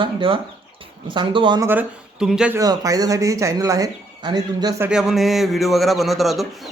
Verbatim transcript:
तेव्हा सांगतो भावांनो, कारण तुमच्याच फायद्यासाठी हे चॅनल आहे आणि तुमच्यासाठी आपण हे व्हिडिओ वगैरे बनवत राहतो.